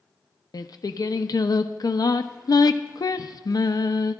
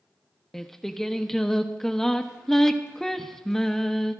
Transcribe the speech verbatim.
It's beginning to look a lot like Christmas.